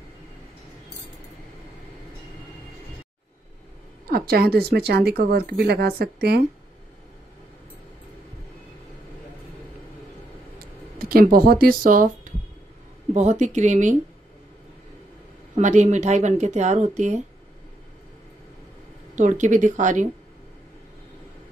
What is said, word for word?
आप चाहें तो इसमें चांदी का वर्क भी लगा सकते हैं। देखिए बहुत ही सॉफ्ट, बहुत ही क्रीमी हमारी ये मिठाई बनके तैयार होती है। तोड़ के भी दिखा रही हूँ।